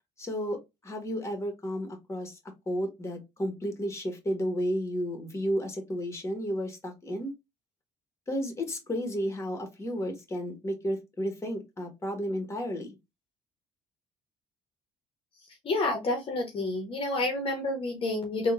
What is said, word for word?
So, have you ever come across a quote that completely shifted the way you view a situation you were stuck in? Because it's crazy how a few words can make you rethink a problem entirely. Yeah, definitely. You know, I remember reading You Don't